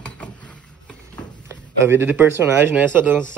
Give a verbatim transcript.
A vida de personagem não é só dançar.